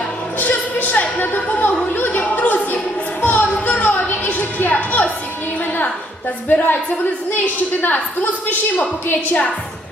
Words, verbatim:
що спішать на допомогу людям, друзів, спор, здоров'я і життя. Ось їхні імена. Та збираються вони знищити нас, тому спішімо, поки є час.